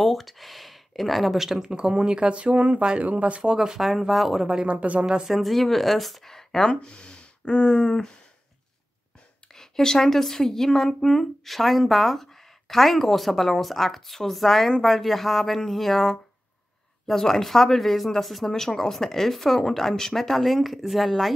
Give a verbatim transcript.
braucht in einer bestimmten Kommunikation, weil irgendwas vorgefallen war oder weil jemand besonders sensibel ist. Ja. Hier scheint es für jemanden scheinbar kein großer Balanceakt zu sein, weil wir haben hier ja so ein Fabelwesen, das ist eine Mischung aus einer Elfe und einem Schmetterling, sehr leicht.